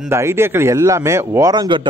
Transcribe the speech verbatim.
இந்த ஐடியாக்கள் எல்லாமே ஓரங்கட்ட